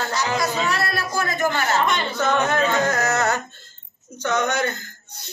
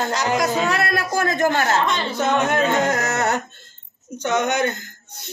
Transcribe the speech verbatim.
आपका शोहर है ना, कौन है जो मारा? शोहर शोहर